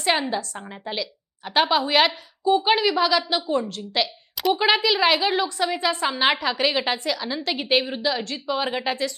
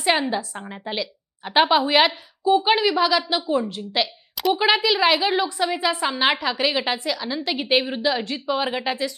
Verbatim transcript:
असे अंदाज सांगण्यात आले। आता पाहूयात कोकण विभागातनं कोण जिंकतंय। कोकणातील रायगड लोकसभेचा सामना ठाकरे गटाचे अनंत गीते विरुद्ध अजित पवार गटाचे